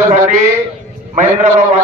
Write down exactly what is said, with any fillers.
महेंद्रभाऊ